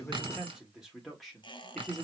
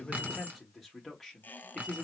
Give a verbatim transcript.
have attempted this reduction. It is